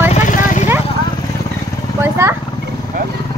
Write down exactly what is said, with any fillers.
পইচা কিমান দিলে? পইচা